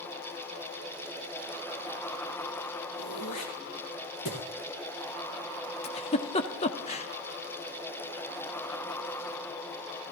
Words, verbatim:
(no speech)